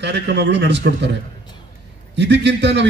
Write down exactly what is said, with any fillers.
ಕಾರ್ಯಕ್ರಮಗಳು ನಡೆಸಿಕೊಡ್ತಾರೆ. ಇದಕ್ಕಿಂತ ನಾವು